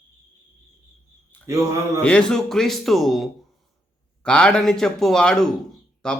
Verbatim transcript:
యేసుక్రీస్తు కాడని చెప్పువాడు